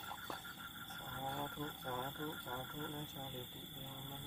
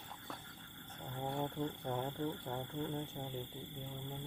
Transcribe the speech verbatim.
สาธุสาธุสาธุนะชาวเดติเบียมัน